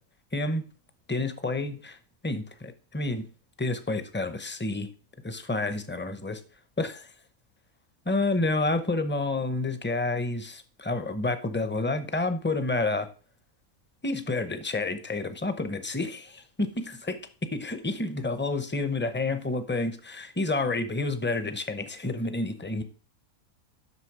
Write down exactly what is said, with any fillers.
Him, Dennis Quaid. I mean, I mean, Dennis Quaid's kind of a C. It's fine. He's not on his list. But uh, no, I put him on this guy. He's uh, Michael Douglas. I I put him at a. He's better than Channing Tatum, so I put him at C. He's like you know, I've only seen him in a handful of things. He's already, but he was better than Channing Tatum in anything.